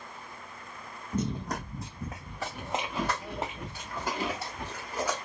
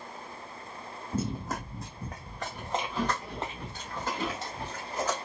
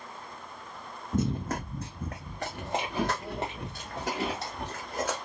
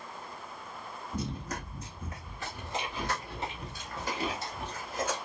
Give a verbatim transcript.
(no speech)